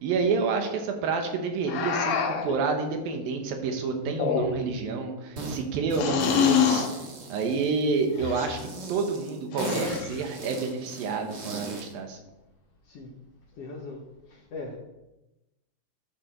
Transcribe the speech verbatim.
E aí eu acho que essa prática deveria ser incorporada, independente se a pessoa tem ou não religião, se crê ou não em Deus. Aí eu acho que todo mundo, qualquer ser, é beneficiado com a meditação. Sim, você tem razão. É.